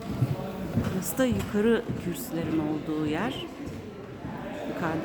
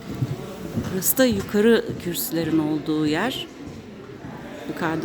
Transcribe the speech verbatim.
Burası da yukarı kürsülerin olduğu yer. Yukarıda